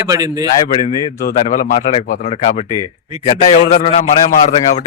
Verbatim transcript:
పడింది రాయబడింది. సో దాని వల్ల మాట్లాడలేకపోతున్నాడు కాబట్టి గట్టా ఎవరి దానిలో మనమే మాట్లాడతాం కాబట్టి